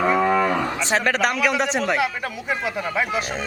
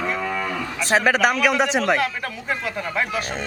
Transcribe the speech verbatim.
সাহেবের দাম কেমন যাচ্ছেন ভাই? এটা মুখের কথা না ভাই, দর্শক